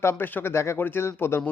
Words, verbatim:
ট্রাম্পের সঙ্গে দেখা করেছিলেন প্রধানমন্ত্রী